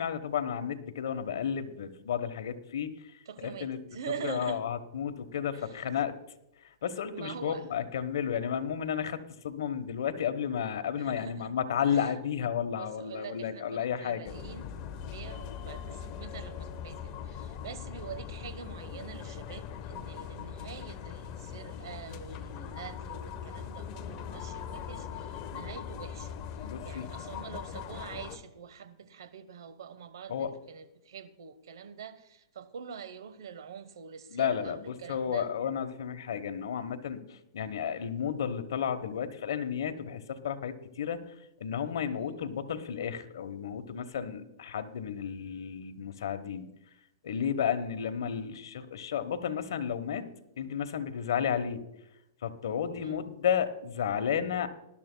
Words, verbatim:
قاعدة طبعا على النت كده وانا بقلب في بعض الحاجات فيه، طفل عرفت ان ماتت. التيك توك اه هتموت وكده فاتخنقت. بس قلت ما مش هو مهم اكمله يعني، المهم ان انا خدت الصدمه من دلوقتي قبل ما قبل ما يعني ما ما اتعلق بيها ولا بص اقول ولا لك ولا احنا ولا اي بنقعد حاجه. متعلقين هي بس مثلا لو ماتت، بس بيوريك حاجة معينة للشباب ان ال- نهاية السرقة والقتل والكلام ده والمشي الوحش نهايته وحشة. يعني بصي اصل هما لو سابوها عاشت وحبت حبيبها وبقوا مع بعض اللي هو كانت بتحبه والكلام ده، فكله هيروح للعنف لا لا وللسرقة لا بص، وللكلام هو ده. هو انا عايز افهمك حاجه ان هو عامه يعني الموضه اللي طالعه دلوقتي في الانميات وبحسها في طالعه في حاجات كتيره، ان هم يموتوا البطل في الاخر او يموتوا مثلا حد من المساعدين. ليه بقى؟ ان لما الش- الش- البطل مثلا لو مات انت مثلا بتزعلي عليه، فبتقعدي مم. مده زعلانه